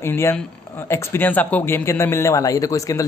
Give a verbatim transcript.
Indian experience आपको game के अंदर मिलने वाला है। ये देखो इसके अंदर